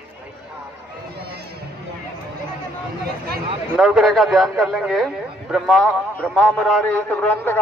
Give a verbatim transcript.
नवग्रह का ध्यान कर लेंगे। ब्रह्मा ब्रह्मा मुरारी सुग्रंथ